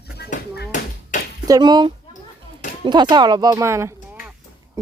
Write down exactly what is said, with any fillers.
เจ็ดโมงกินข้าวเช้าเราบ่มานะ